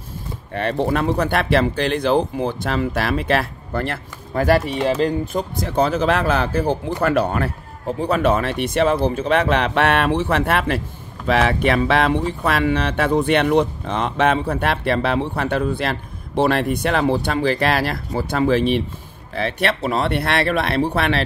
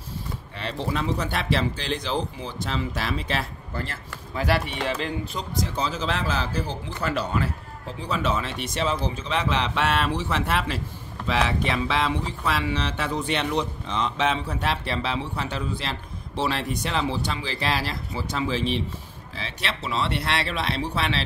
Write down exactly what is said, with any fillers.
Đấy, bộ năm mũi khoan tháp kèm cây lấy dấu một trăm tám mươi k vâng nhá. Ngoài ra thì bên shop sẽ có cho các bác là cái hộp mũi khoan đỏ này. Hộp mũi khoan đỏ này thì sẽ bao gồm cho các bác là ba mũi khoan tháp này và kèm ba mũi khoan Tarogen luôn. Đó, ba mũi khoan tháp kèm ba mũi khoan Tarogen. Bộ này thì sẽ là một trăm mười k nhá, một trăm mười nghìn. Đấy, thép của nó thì hai cái loại mũi khoan này